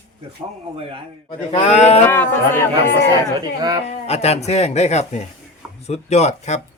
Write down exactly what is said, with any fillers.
เดี๋ยวของเอาไว้หลายสวัสดีครับสวัสดีครับสวัสดีครับอาจารย์แซงได้ครับนี่สุดยอดครับ